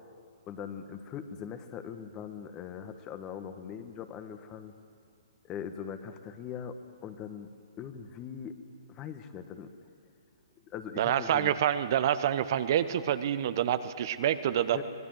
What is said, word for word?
Und dann im vierten Semester irgendwann äh, hatte ich auch noch einen Nebenjob angefangen, äh, in so einer Cafeteria und dann irgendwie, weiß ich nicht, dann, also ich Dann hast du so, angefangen, dann hast du angefangen, Geld zu verdienen und dann hat es geschmeckt oder dann.